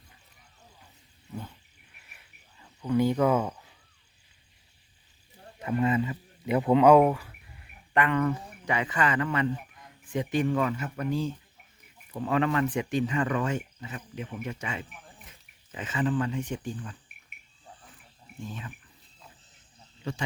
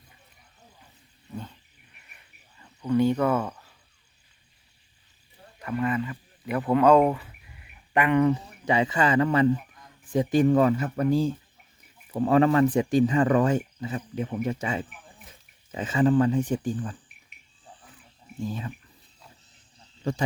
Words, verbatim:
นี่พรุ่งนี้ก็ทำงานครับเดี๋ยวผมเอาตังค์จ่ายค่าน้ำมันเสียตินก่อนครับวันนี้ผมเอาน้ำมันเสียตินห้าร้อยนะครับเดี๋ยวผมจะจ่ายจ่ายค่าน้ำมันให้เสียตินก่อนนี่ครับ